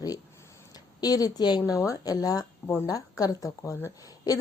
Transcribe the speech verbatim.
ಈ ರೀತಿಯಾಗಿ ನಾವು ಎಲ್ಲ ಬೋಂಡ ಕರ್ ತಕ್ಕೋಣ. ಇದು